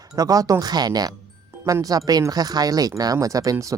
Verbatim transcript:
แล้วก็ตรงแขนเนี่ยมันจะเป็นคล้ายๆเหล็กนะเหมือนจะเป็น